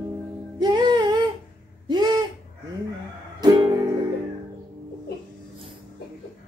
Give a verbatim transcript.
Yeah, yeah, yeah.